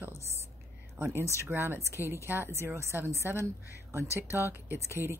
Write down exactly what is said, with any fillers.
On Instagram, it's Katie Cat zero seven seven. On TikTok, it's Katie